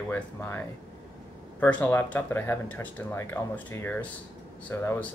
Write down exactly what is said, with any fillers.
with my personal laptop that I haven't touched in like almost two years. So that was